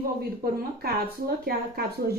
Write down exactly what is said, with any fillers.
envolvido por uma cápsula, que é a cápsula de